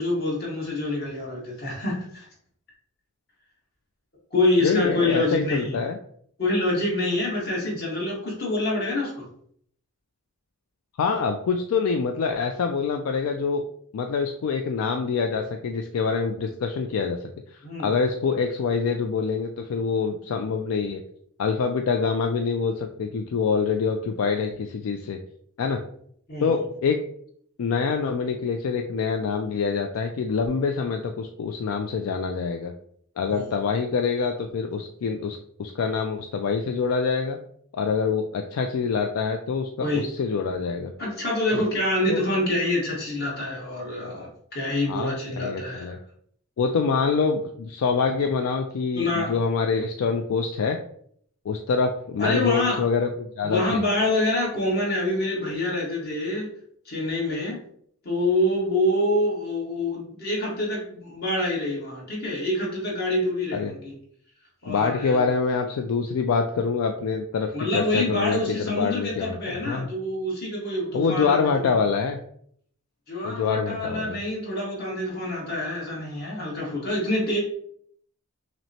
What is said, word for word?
जो बोलते हैं मुंह से जो निकल जाए रख देते हैं। कोई इसका कोई लॉजिक नहीं है, कोई लॉजिक नहीं है, बस ऐसे जनरल कुछ तो बोलना पड़ेगा ना उसको। हाँ कुछ तो नहीं, मतलब ऐसा बोलना पड़ेगा जो, मतलब इसको एक नाम दिया जा सके जिसके बारे में डिस्कशन किया जा सके। हम्म। अगर इसको एक्स वाई जेड बोलेंगे तो फिर वो संभव नहीं है। अल्फा बीटा गामा भी नहीं बोल सकते क्योंकि वो ऑलरेडी ऑक्यूपाइड है किसी चीज से, है ना। तो हम्म। एक नया नॉमिनिक्लेचर, एक नया नाम दिया जाता है कि लंबे समय तक उसको उस नाम से जाना जाएगा। अगर हम्म। तबाही करेगा तो फिर उसकी उस उसका नाम उस तबाही से जोड़ा जाएगा, और अगर वो अच्छा चीज लाता है तो उसका वही। उससे जोड़ा जाएगा। अच्छा तो देखो, तो क्या आंधी तो तूफान क्या ही अच्छा चीज लाता है, और अ, क्या ही बुरा हाँ चीज नहीं लाता अच्छा है। है, वो तो मान लो, सौभाग्य मनाओ कि ना। जो हमारे ईस्टर्न कोस्ट है उस तरफ अरे वहाँ, मैंग्रोव्स वगैरह कुछ ज्यादा वहाँ नहीं है। बाढ़ वगैरह कॉमन है। अभी मेरे भैया रहते थे चेन्नई में, तो वो, वो एक हफ्ते तक बाढ़ आई रही वहाँ, ठीक है, एक हफ्ते तक गाड़ी डूबी रही अरे उनकी। और बाढ़ के बारे में मैं आपसे दूसरी बात करूंगा, अपने तरफ की मतलब चर्चा वही बाढ़ करूंगा कि उसी इधर बाढ़ समुद्र में के क्या तट पे होता है है। ना, हाँ तो वो उसी का कोई वो तूफान ज्वार आंधी भाटा तूफान। वाला है, वो ज्वार ज्वार भाटा भाटा वाला वाला है। नहीं, थोड़ा बहुत आंधी तूफान आता है, ऐसा नहीं है, हल्का फुल्का, इतने तेज